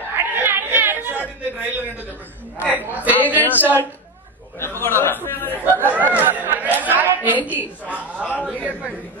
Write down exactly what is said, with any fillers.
Favourite short ఏంటి?